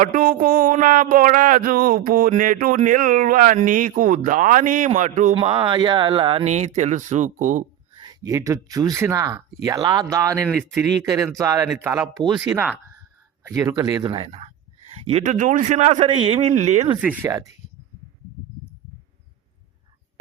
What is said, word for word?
అటుకున బొడజూపు నెటు నిల్వ నీకు దాని మటు మాయాలని తెలుసుకో. ఎటు చూసినా ఎలా దానిని స్థిరీకరించాలని తలపోసినా ఎరుక లేదు నాయన. ఎటు చూసినా సరే ఏమీ లేదు శిష్యాది.